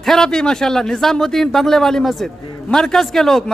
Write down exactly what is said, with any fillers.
therapy माशाल्लाह, निजामुद्दीन बंगले वाली मस्जिद, मरकज के लोग